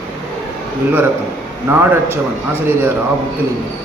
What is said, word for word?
வில்வரத்தம். நாடற்றவன். ஆசிரியர் யார்? ஆ. முத்துலிங்கம்.